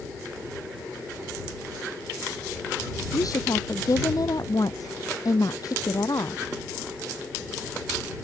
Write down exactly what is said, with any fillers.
You should have forgiven it at once, and not kicked it at all.